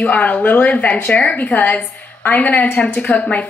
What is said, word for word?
you on a little adventure because I'm gonna attempt to cook my